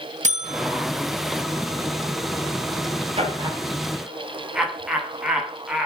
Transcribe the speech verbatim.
(no speech)